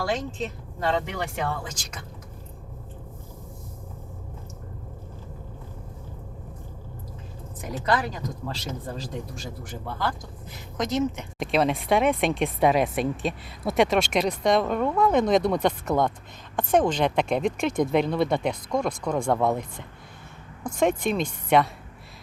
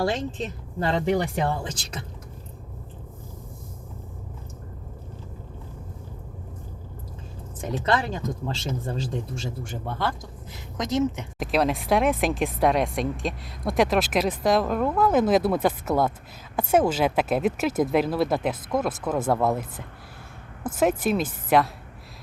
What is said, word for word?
Маленькі народилася Алочка. Це лікарня, тут машин завжди дуже-дуже багато. Ходімте. Такі вони старесенькі-старесенькі. Ну, те трошки реставрували, ну, я думаю, це склад. А це вже таке, відкриті двері, ну, видно, теж скоро-скоро завалиться. Оце ці місця.